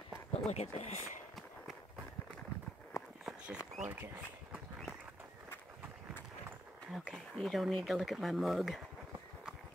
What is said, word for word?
But look at this. This is just gorgeous. Okay, you don't need to look at my mug.